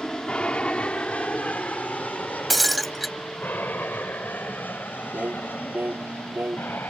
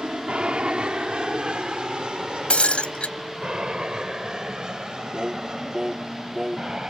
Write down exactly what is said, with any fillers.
Whoa, whoa, whoa.